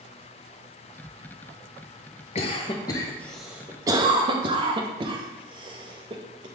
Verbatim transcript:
(no speech)